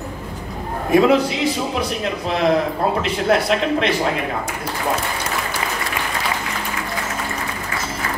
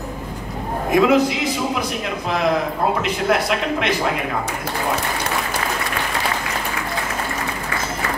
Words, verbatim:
இவனும் G super singer காம்படிஷன்ல second prize வாங்கியிருக்கான்.